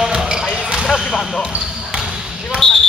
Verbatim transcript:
Ahí sí, casi mando.